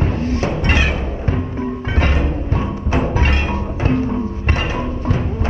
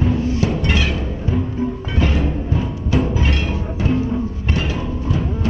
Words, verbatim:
(no speech)